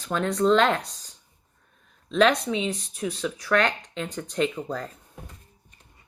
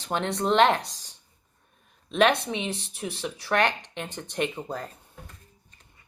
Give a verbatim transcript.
one is less. Less means to subtract and to take away.